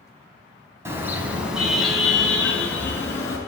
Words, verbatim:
(no speech)